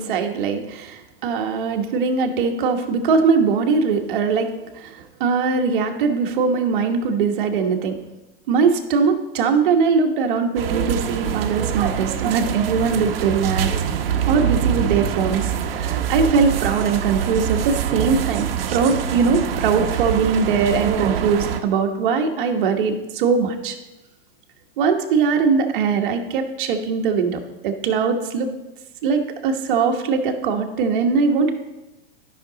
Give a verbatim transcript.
side, like uh, during a takeoff, because my body re- uh, like uh, reacted before my mind could decide anything. My stomach jumped and I looked around quickly to see if others noticed, but everyone looked relaxed or busy with their phones. I felt proud and confused at the same time. Proud, you know, proud for being there and confused about why I worried so much. Once we are in the air, I kept checking the window. The clouds looked like a soft, like a cotton, and I wanted